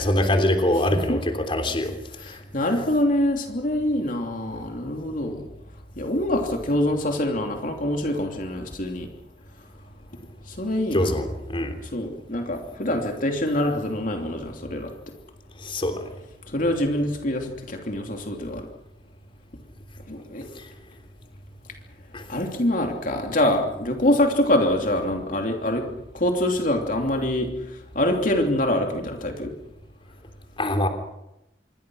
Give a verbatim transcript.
そんな感じでこう歩くの結構楽しいよ。なるほどね、それいいな。なるほど。いや、音楽と共存させるのはなかなか面白いかもしれない、普通に。それいい。共存。うん。そう。なんか普段絶対一緒になるはずのないものじゃん、それらって。そうだね。それを自分で作り出すって逆に良さそうではある。歩き回るか。じゃあ旅行先とかではじゃああれあれ交通手段ってあんまり歩けるなら歩くみたいなタイプ？ああまあ